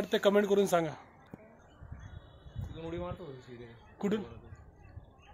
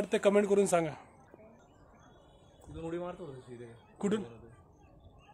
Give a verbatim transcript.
ते कमेंट करून सांगा. कुठून